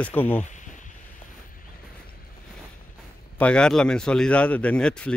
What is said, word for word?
Es como pagar la mensualidad de Netflix.